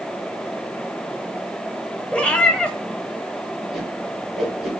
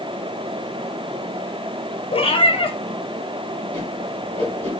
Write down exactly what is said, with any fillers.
(no speech)